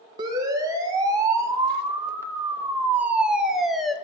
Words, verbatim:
(no speech)